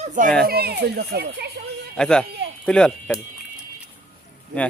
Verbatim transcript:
আচ্ছা তুলে ফেল হ্যাঁ